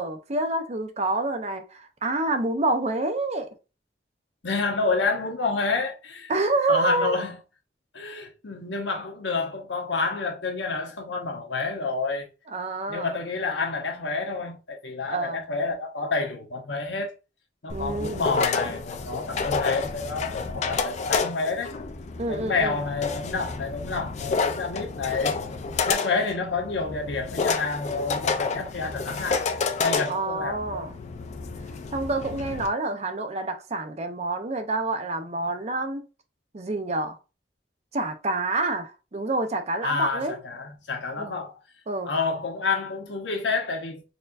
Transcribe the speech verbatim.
Ở phiếc các thứ có rồi này. À, bún bò Huế. Về Hà Nội là ăn bún bò Huế. Ở Hà Nội nhưng mà cũng được, cũng có quán nhưng mà đương nhiên là nó không ngon bằng ở Huế rồi. Nhưng mà Ờ, tôi nghĩ là ăn ở nét Huế thôi, tại vì là ăn ở ờ, nét Huế là nó có đầy đủ món Huế hết. Nó có bún ừm, bò này, nó có cả cơm Huế, nó có cả bánh Huế đấy, ừm, bánh ừm, ừm. bèo này, bánh đậm này, bánh lọc này, bánh da mít này. Nét Huế thì nó có nhiều địa điểm như nhà hàng rồi, chắc thì ăn ở Láng Hạ hay là Ờ. Cô Lạc. Xong tôi cũng nghe nói là ở Hà Nội là đặc sản cái món người ta gọi là món um, gì nhở? Chả cá à? Đúng rồi, chả cá Lã Vọng À, chả ấy. cá, chả cá Lã Ừ. Vọng. Ừ. Ờ, cũng ăn cũng thú vị phết, tại vì